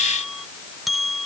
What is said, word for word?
(no speech)